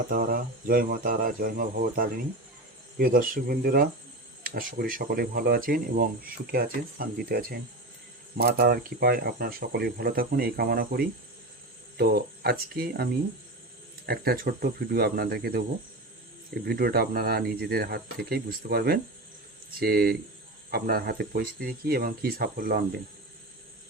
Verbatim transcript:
তারা জয় মা তারা, জয় মা ভবতারিণী। প্রিয় দর্শক বন্ধুরা, আশা করি সকলে ভালো আছেন এবং সুখে আছেন, শান্তিতে আছেন। মা তারার কৃপায় আপনারা সকলে ভালো থাকুন এই কামনা করি। তো আজকে আমি একটা ছোট্ট ভিডিও আপনাদেরকে দেবো। এই ভিডিওটা আপনারা নিজেদের হাত থেকেই বুঝতে পারবেন যে আপনার হাতে পরিস্থিতি কী এবং কী সাফল্য আনবেন।